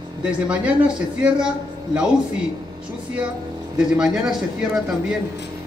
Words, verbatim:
Desde mañana se cierra la U C I sucia, desde mañana se cierra también